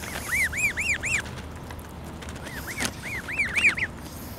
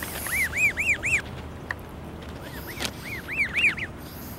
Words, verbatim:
(no speech)